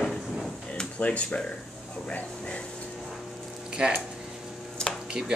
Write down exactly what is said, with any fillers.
And Plague Spreader, a rat. Cat. Keep going.